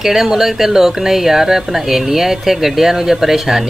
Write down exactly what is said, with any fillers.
ਕਿਹੜੇ ਮੁਲਕ ਤੇ ਲੋਕ ਨੇ ਯਾਰ ਆਪਣਾ ਇੰਨੀਆਂ ਇੱਥੇ ਗੱਡੀਆਂ ਨੂੰ ਜੇ ਪਰੇਸ਼ਾਨੀ